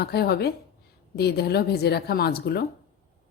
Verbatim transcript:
মাখাই হবে। দিয়ে দিতে হলো ভেজে রাখা মাছগুলো।